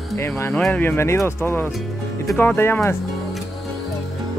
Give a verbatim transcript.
Emanuel, bienvenidos todos. ¿Y tú cómo te llamas?